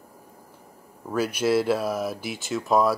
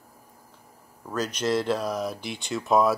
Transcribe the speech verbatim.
rigid uh, D two pods.